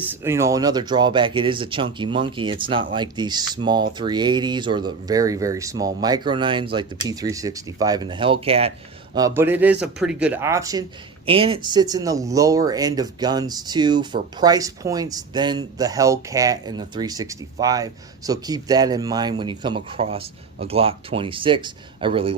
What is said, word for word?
You know, another drawback, it is a chunky monkey. It's not like these small three eighties or the very, very small micro nines like the P three sixty-five and the Hellcat. Uh, but it is a pretty good option, and it sits in the lower end of guns too for price points than the Hellcat and the three sixty-five. So keep that in mind when you come across a Glock twenty-six. I really